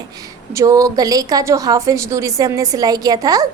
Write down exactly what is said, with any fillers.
जो गले का जो हाफ इंच दूरी से हमने सिलाई किया था